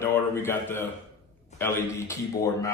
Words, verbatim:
order, we got the L E D keyboard mouse.